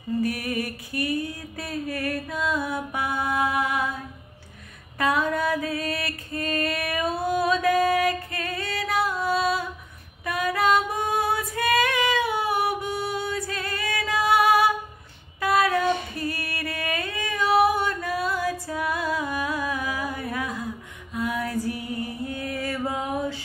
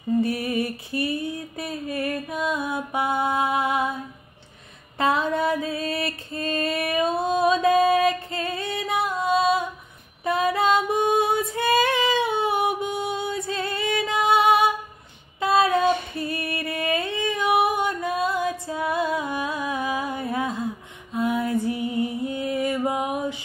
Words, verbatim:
দেখিতে না পায়, তারা দেখেও দেখে না, তারা বুঝেও বুঝে না, তারা ফিরেও না চায়। আজি